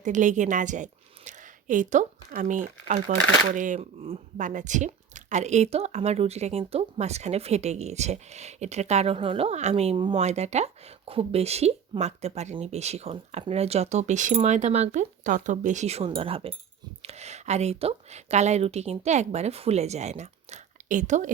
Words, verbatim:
লেগে না যায়। এই তো আমি অল্প অল্প করে বানাচ্ছি। আর এই তো আমার রুটিটা কিন্তু মাঝখানে ফেটে গিয়েছে। এটার কারণ হলো আমি ময়দাটা খুব বেশি মাখতে পারিনি বেশিক্ষণ। আপনারা যত বেশি ময়দা মাখবেন তত বেশি সুন্দর হবে। আর এই তো কালাই রুটি কিন্তু একবারে ফুলে যায় না। এই তো